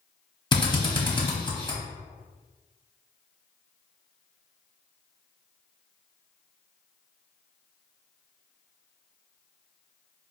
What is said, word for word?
(no speech)